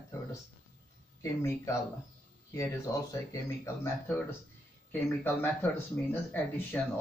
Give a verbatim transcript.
methods. Chemical, here is also a chemical methods. Chemical methods means addition